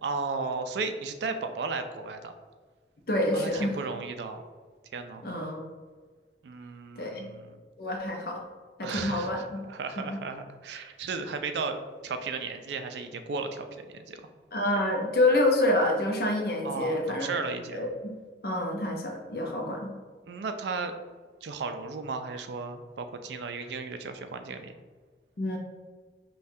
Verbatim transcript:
哦，所以你是带宝宝来国外的，对，那还挺不是的，容易的哦。天呐，嗯，对，嗯，不过还好，还挺好玩的。嗯。是还没到调皮的年纪，还是已经过了调皮的年纪了？呃，就六岁了，就上一年级，哦，懂事儿反正了已经。对，嗯，他小也好管。嗯那他就好融入吗？还是说包括进到一个英语的教学环境里？嗯。